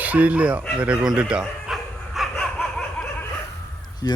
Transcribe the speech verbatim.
രക്ഷയില്ല ഇവരെ കൊണ്ടിട്ടാ.